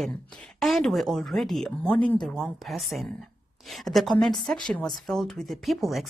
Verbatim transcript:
and were already mourning the wrong person. The comment section was filled with the people